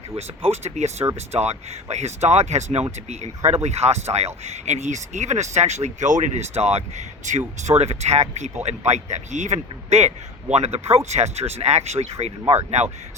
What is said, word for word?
who is supposed to be a service dog, but his dog has known to be incredibly hostile, and he's even essentially goaded his dog to sort of attack people and bite them. He even bit one of the protesters and actually created a mark. Now,